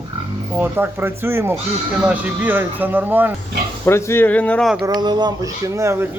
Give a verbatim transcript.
О, так працюємо, кружки наші бігають, все нормально. Працює генератор, але лампочки не виключають.